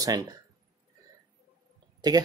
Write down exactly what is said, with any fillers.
ठीक है।